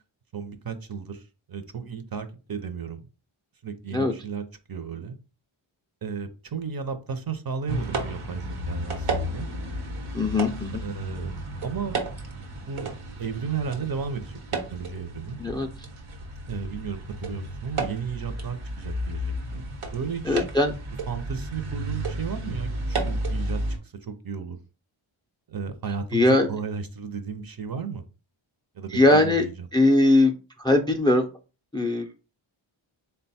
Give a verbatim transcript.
Son birkaç yıldır, eee, çok iyi takip de edemiyorum. Sürekli yeni bir Evet. şeyler çıkıyor böyle. Eee, çok iyi adaptasyon sağlayamadım bu yapay zekâya aslında. Hı hı. Hı hı. Eee, ama bu evrim herhâlde devam edecek, teknoloji evrimi. Evet. Eee, bilmiyorum katılıyor musun ama yeni icatlar çıkacak gelecekte. Böyle hiç Evet, yani fantezisini kurduğun bir şey var mı ya? "Şu icat çıksa çok iyi olur, eee, hayatımızı Ya kolaylaştırır." dediğin bir şey var mı? Ya da beklediğin bir Yani, icat? eee, hani, bilmiyorum. Eee